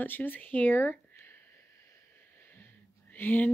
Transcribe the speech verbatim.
She was here. And